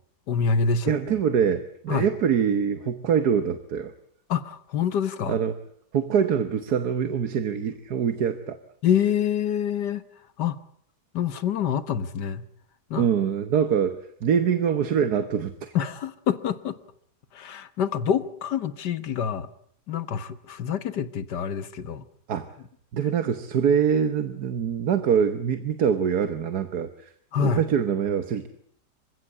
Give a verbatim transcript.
お土産でした。いや、でもね、はい。やっぱり北海道だったよ。あ、本当ですか？あの、北海道の物産のお店に置いてあった。ええ、あ、なんかそんなのあったんですね。な、うん、なんか、ネーミングが面白いなと思って。なんかどっかの地域が、なんかふ、ふざけてって言ったらあれですけど、あ、でもなんか、それ、なんか見、見た覚えあるな。なんか、おはい。菓子の名前忘れて。